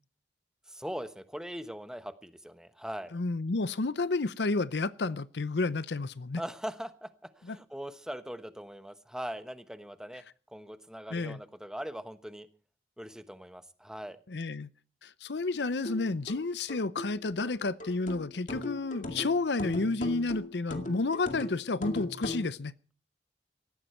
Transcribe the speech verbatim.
そうですね、これ以上ないハッピーですよね。はい。うん、もうそのためにふたりは出会ったんだっていうぐらいになっちゃいますもんね。おっしゃる通りだと思います。はい。何かにまたね、今後繋がるようなええ。ことがあれば、ほんとに嬉しいと思います。はい。ええ。そういう意味じゃあれですね、人生を変えた誰かっていうのが結局、生涯の友人になるっていうのは、物語としてはほんと美しいですね。